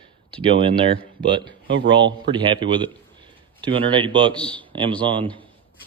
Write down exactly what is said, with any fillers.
to go in there. But overall, pretty happy with it. two hundred eighty bucks, Amazon